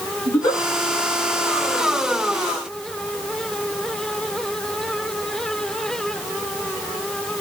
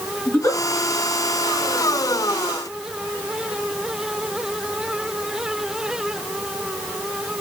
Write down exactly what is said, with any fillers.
(no speech)